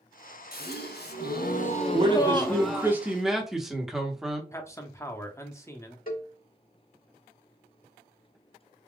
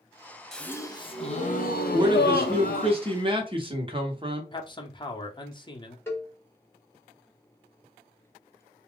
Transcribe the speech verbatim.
Where did the shield Christy Mathewson come from? Perhaps some power unseen and